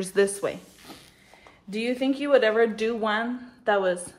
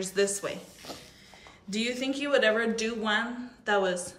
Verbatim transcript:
this way. Do you think you would ever do one that was